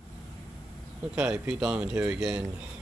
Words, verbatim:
Okay, Pete Diamond here again.